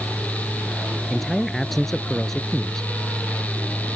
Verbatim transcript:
Entire absence of corrosive fumes.